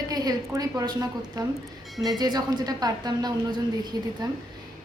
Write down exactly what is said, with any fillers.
Help করেই পড়াশোনা করতাম, মানে যে যখন যেটা পারতাম না অন্যজন দেখিয়ে দিতাম।